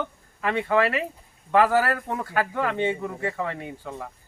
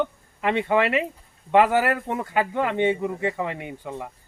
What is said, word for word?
আমি খাওয়াই নাই, বাজারের কোনো খাদ্য আমি এই গরুকে খাওয়াই নাই ইনশাল্লাহ।